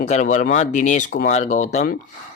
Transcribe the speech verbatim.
Shankar Verma, Dinesh Kumar Gautam,